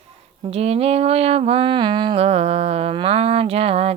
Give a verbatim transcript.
जिने होय भंग माझ्या